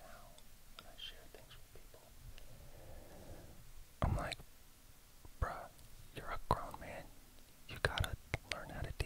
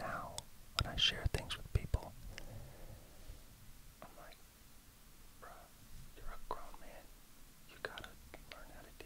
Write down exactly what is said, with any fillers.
now, when I share things with people, I'm like, bruh, you're a grown man. You gotta learn how to